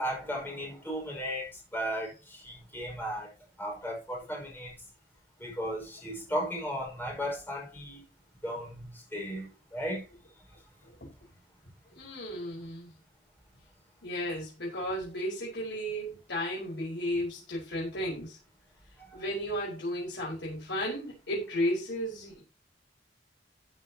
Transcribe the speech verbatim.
I'm coming in two minutes, but she came at after forty-five minutes because she's talking on neighbor's auntie downstairs, right? Hmm. Yes, because basically time behaves different things. When you are doing something fun, it races